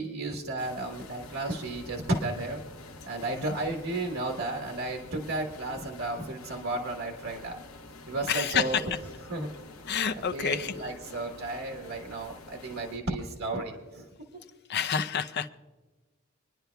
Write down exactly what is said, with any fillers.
use that um, in that class. We just put that there, and I, do, I didn't know that, and I took that class and uh, filled some water and I drank that. It was like so. I feel Okay. like so tired. Like you know, I think my B P is lowering.